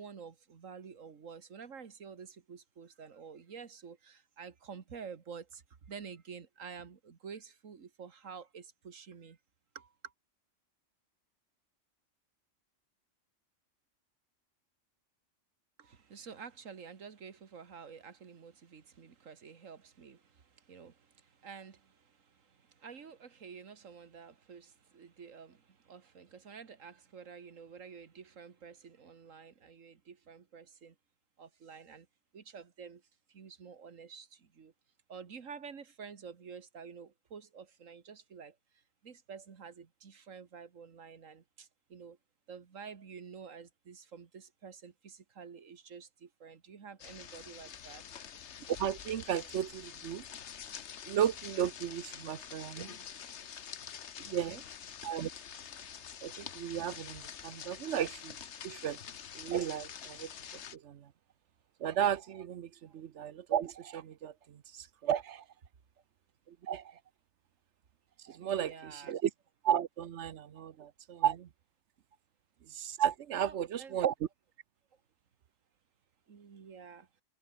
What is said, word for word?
one of value or worth. Whenever I see all these people's posts and all, yes, so I compare, but then again, I am grateful for how it's pushing me. So actually, I'm just grateful for how it actually motivates me because it helps me, you know. And are you okay? You're not someone that posts the um often because I wanted to ask whether you know whether you're a different person online and you're a different person offline, and which of them feels more honest to you. Or do you have any friends of yours that you know post often and you just feel like this person has a different vibe online, and you know the vibe you know as this from this person physically is just different. Do you have anybody like that? I think I totally do. Loki, Loki, which is my friend. Yeah, and I think we have an understanding. I feel like she's different in real life and what she portrays online. So that actually even makes me believe that a lot of these social media things is crap. She's more like she's Yeah, just out online and all that. So I know it's, I think I have one- just one. yeah.